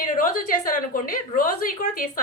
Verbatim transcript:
మీరు రోజు చేశారనుకోండి, రోజు కూడా తీస్తారు.